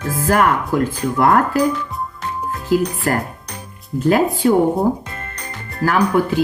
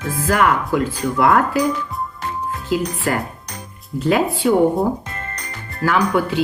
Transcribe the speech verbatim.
закольцювати в кільце. Для цього нам потрібно